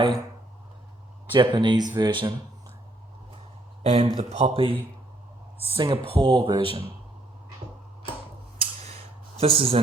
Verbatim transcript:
Japanese version and the Poppy Singapore version. This is an